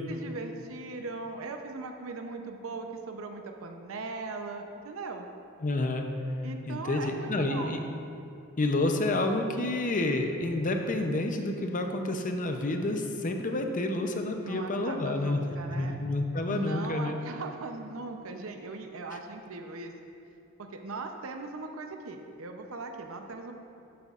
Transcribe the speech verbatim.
Se divertiram, eu fiz uma comida muito boa que sobrou muita panela, entendeu? Aham, Então é entendi. Não, muito e e bom. e louça é algo que, independente do que vai acontecer na vida, sempre vai ter louça na Não pia para acaba lavar, né. nunca, né. Não acaba nunca, Não né. acaba nunca, gen eu i eu acho incrível isso, porque nós temos uma coisa aqui, eu vou falar aqui, nós temos um